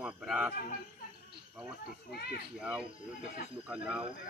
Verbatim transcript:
Um abraço para umas pessoas especial, eu que assisto no canal.